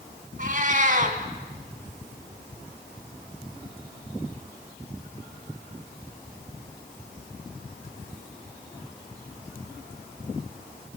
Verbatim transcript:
(no speech)